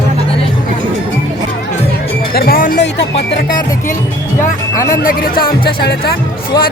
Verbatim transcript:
तर भावांनो, इथं पत्रकार देखील या आनंद नगरीचा आमच्या शाळेचा स्वाद